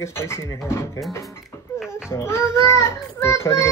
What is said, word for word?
Spicy in your hair, okay? So we're cutting it.